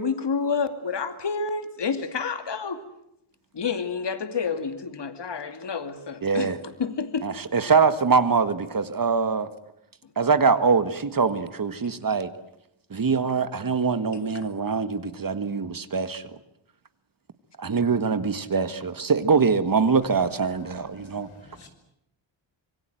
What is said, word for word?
we grew up with our parents in Chicago, you ain't even got to tell me too much. I already know what's up. Yeah. And shout out to my mother because uh, as I got older, she told me the truth. She's like, V R, I didn't want no man around you because I knew you were special. I knew you were going to be special. Say, go ahead, Mom. Look how I turned out, you know.